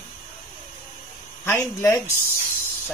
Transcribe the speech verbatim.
hind legs.